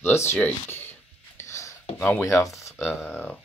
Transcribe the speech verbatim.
the shake. Now we have uh,